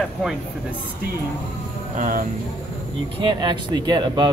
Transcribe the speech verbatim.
That point for the steam, um, you can't actually get above